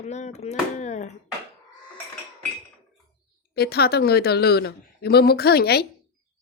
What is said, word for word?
Tầm na Bê thọ tao người tao lừa nè. Vì mơ muốn khơi ấy